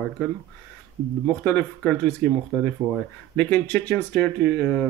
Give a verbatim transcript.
कर लो। मुख्तलिफ कंट्रीज़ की मुख्तलिफ वो है, लेकिन चेचन स्टेट